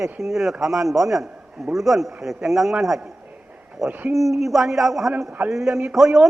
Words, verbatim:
심리를 가만 보면 물건 팔 생각만 하지 도심이관이라고 하는 관념이 거의 없